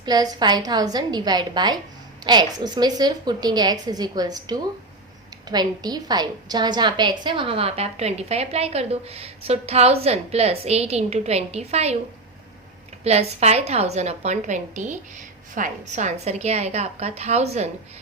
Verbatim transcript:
Plus five thousand divide by x, उसमें सिर्फ putting x is equals to twenty five, जहाँ जहाँ पे एक्स है वहाँ वहाँ पे आप ट्वेंटी फाइव अप्लाई कर दो। So thousand plus eight into twenty five plus five thousand upon twenty five. So answer क्या आएगा आपका थाउजेंड